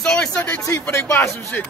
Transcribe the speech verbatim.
It's always Sunday tea for they buy some shit.